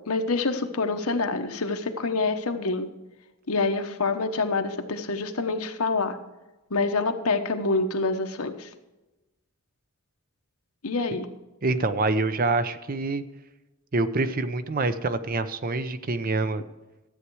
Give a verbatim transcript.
Mas deixa eu supor um cenário. Se você conhece alguém, e aí a forma de amar essa pessoa é justamente falar, mas ela peca muito nas ações. E aí? Então, aí eu já acho que eu prefiro muito mais que ela tenha ações de quem me ama